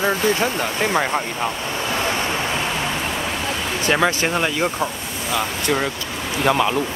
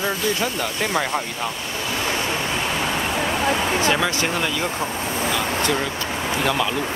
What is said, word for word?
这是对称的，对面还有一趟。前面形成了一个口啊，就是一条马路。